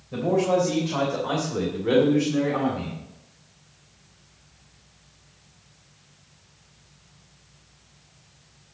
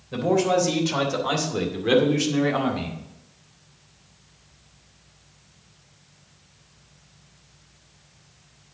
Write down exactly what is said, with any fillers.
The bourgeoisie tried to isolate the revolutionary army.